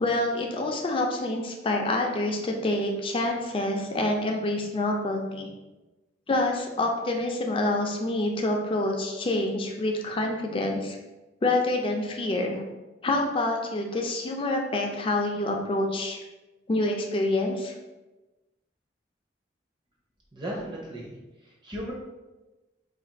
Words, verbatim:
Well, it also helps me inspire others to take chances and embrace novelty. Plus, optimism allows me to approach change with confidence rather than fear. How about you? Does humor affect how you approach new experience? Definitely. Humor